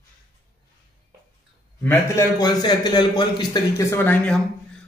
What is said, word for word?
Methyl alcohol से ethyl alcohol किस तरीके से बनाएंगे हम?